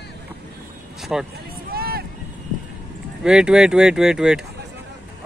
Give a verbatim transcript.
Start. Wait, wait, wait, wait, wait.